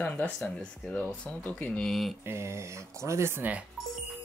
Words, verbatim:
旦出したんですけど、その時に、えー、これですね。